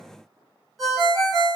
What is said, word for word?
(no speech)